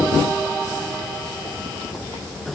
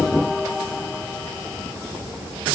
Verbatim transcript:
(no speech)